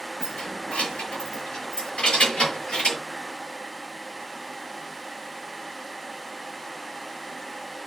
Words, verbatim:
(no speech)